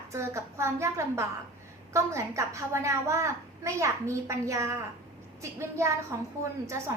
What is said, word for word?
เจอกับความยากลำบากก็เหมือนกับภาวนาว่าไม่อยากมีปัญญาจิตวิญญาณของคุณจะส่ง